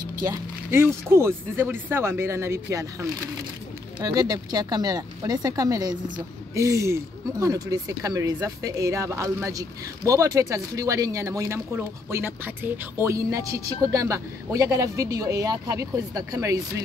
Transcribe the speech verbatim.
kipya. Eh, of course, nze buli sawa mbeera na bipya alhamdulillah. Ogedde ku kya kamera. Olese kamera ezizo. Eh, mukwano tulese kamera ezaffe era aba Al Magic. Bwoba twetaze tuli wali ennyana moyina mukolo, oyina pate, oyina chichi kugamba oyagala video eyaka because the camera is really